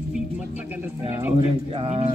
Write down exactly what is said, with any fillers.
और